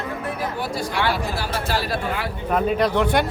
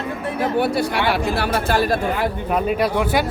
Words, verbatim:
এটা বলছে সাত আট, কিন্তু আমরা চার লিটার ধরছি। চার লিটার ধরছেন।